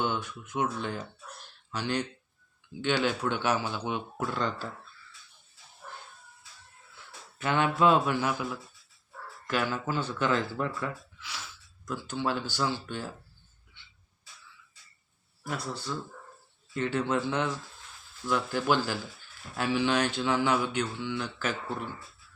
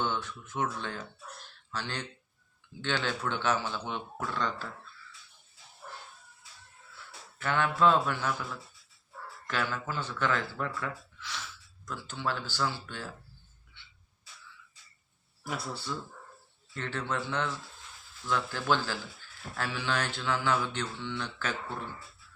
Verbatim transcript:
सोडलं या आणि गेलाय पुढं कामाला कुठं राहता काय नाही बाबा. पण आपल्याला काय ना कोणाचं करायचं बरं का. पण तुम्हाला मी सांगतो या असं असं इडीमधनं जाते बोललेलं आम्ही नावाचे नावं घेऊन काय करून